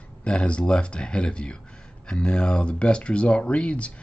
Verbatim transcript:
that has left ahead of you. And now the best result reads,